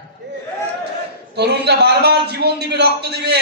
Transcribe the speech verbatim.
তরুণরা বারবার জীবন দিবে, রক্ত দিবে।